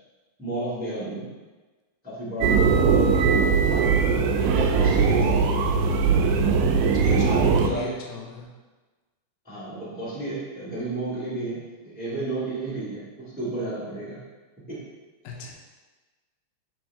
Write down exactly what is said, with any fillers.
Mall of Dehradun, काफी बड़ा mall है। बहुत कॉस्टली है वो मॉल। अच्छा, वो तो राइट जगह पे है। हाँ, बहुत कॉस्टली है, गरीब लोगों के लिए नहीं है, एवरेज लोगों के लिए भी नहीं है, उसके ऊपर जाना पड़ेगा। अच्छा।